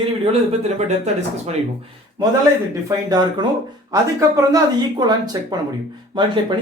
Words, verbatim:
இந்த வீடியோவில் இதை பற்றி ரொம்ப டெப்த்தாக டிஸ்கஸ் பண்ணியிருக்கோம். முதல்ல இது டிஃபைன்டாக இருக்கணும், அதுக்கப்புறம் தான் அது ஈக்குவலான்னு செக் பண்ண முடியும். மல்டிப்ளை பண்ணி